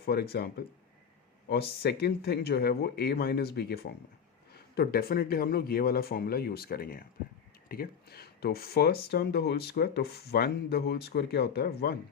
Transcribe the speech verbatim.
For example, और second thing जो है वो ए माइनस बी के फॉर्म में, तो डेफिनेटली हम लोग ये वाला फॉर्मूला यूज़ करेंगे यहाँ पे, ठीक है। तो first term the whole square, तो वन द होल स्क्वायर क्या होता है, वन,